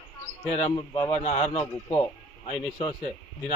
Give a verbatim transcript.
ખેર અમે બાબાના હારનો ભૂકો અહીં નિશો છે.